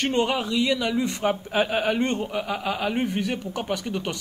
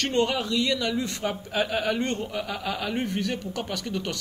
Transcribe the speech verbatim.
tu n'auras rien à lui frapper, à, à, à, lui, à, à lui viser. Pourquoi? Parce que de ton